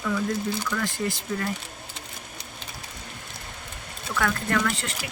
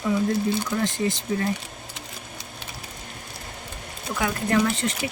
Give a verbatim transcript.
আমাদের বিল করা শেষ প্রায়। তো কালকে জামাই ষষ্ঠী,